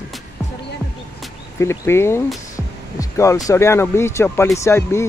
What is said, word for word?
Philippines. It's called Soriano Beach or Palisade Beach.